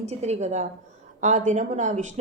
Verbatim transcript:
కదా. ఆ దినమున విష్ణు